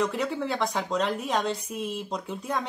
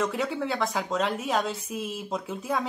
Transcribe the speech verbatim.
Yo creo que me voy a pasar por Aldi a ver si, porque últimamente